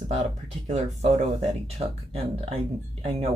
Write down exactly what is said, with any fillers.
about a particular photo that he took, and I, I know